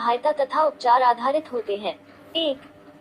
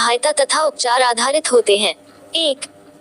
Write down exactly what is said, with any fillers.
सहायता तथा उपचार आधारित होते हैं। एक